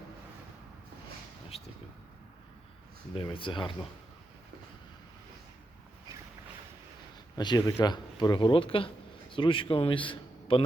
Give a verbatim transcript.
Бачите, дивиться гарно. Значить, є така перегородка з ручками.